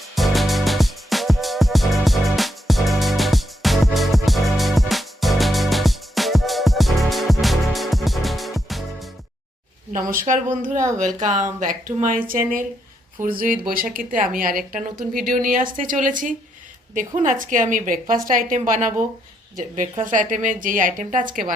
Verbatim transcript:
নমস্কার বন্ধুরা, welcome back to my channel foods with বৈশাখীতে আমি আর একটা নতুন ভিডিও নিয়ে আসতে চলেছি। দেখুন, আজকে আমি ব্রেকফাস্ট আইটেম বানাবো। ব্রেকফাস্ট আইটেমের যেই আইটেমটা আজকে